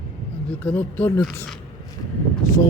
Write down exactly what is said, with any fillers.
and you cannot turn it so